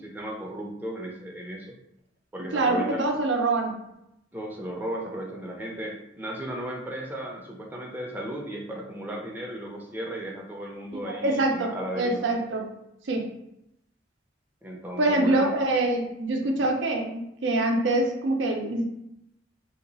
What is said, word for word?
sistema corrupto en, ese, en eso. Porque claro, porque todos se lo roban. Todos se lo roban, se aprovechan de la gente. Nace una nueva empresa supuestamente de salud y es para acumular dinero y luego cierra y deja a todo el mundo ahí. Exacto, exacto, sí. Entonces, por ejemplo, bueno, eh, yo he escuchado que, que antes como que